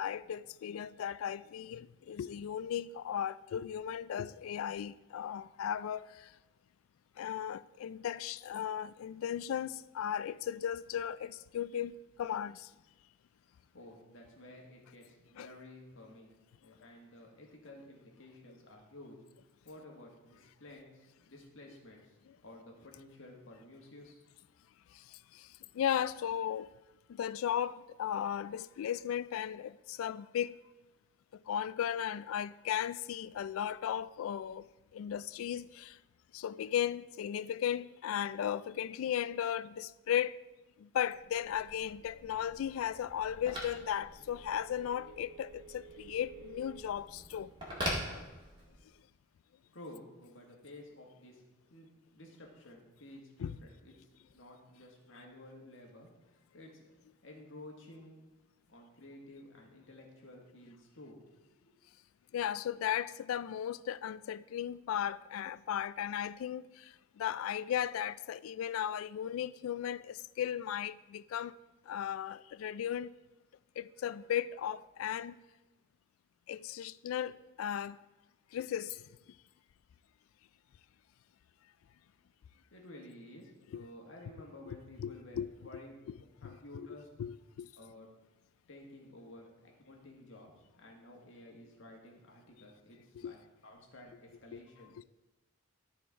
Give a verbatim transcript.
lived experience that I feel is unique or to human. Does A I uh, have a uh, intention, uh, intentions, or it's just uh, executive commands? Oh, that's where it gets blurry for me. Uh, And the ethical implications are huge. What about displays, displacements or the potential for misuse? Yeah, so the job uh, displacement and it's a big concern, and I can see a lot of uh, industries so begin significant and uh, frequently and uh, disparate. But then again, technology has uh, always done that. So has a not it? It's a create new jobs too. True, but the pace of this n- disruption feels different. It's not just manual labor, it's encroaching on creative and intellectual fields too. Yeah, so that's the most unsettling part, uh, part, and I think the idea that uh, even our unique human skill might become uh, redundant. It's a bit of an existential uh, crisis. It really is. Uh, I remember when people were worried computers uh, taking over accounting jobs, and now A I is writing articles. It's like constant escalation.